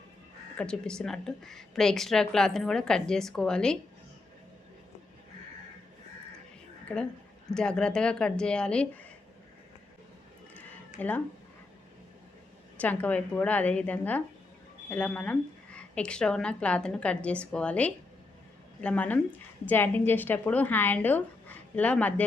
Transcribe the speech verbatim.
ఇక్కడ చూపిస్తున్నట్టు. ఇప్పుడు ఎక్స్ట్రా క్లాత్ని కూడా కట్ చేసుకోవాలి. ఇక్కడ జాగ్రత్తగా కట్ చేయాలి. ఇలా చంక వైపు కూడా అదేవిధంగా ఇలా మనం ఎక్స్ట్రా ఉన్న క్లాత్ను కట్ చేసుకోవాలి. ఇలా మనం జాయింటింగ్ చేసేటప్పుడు హ్యాండ్ ఇలా మధ్య